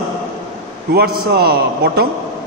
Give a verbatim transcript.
towards uh, bottom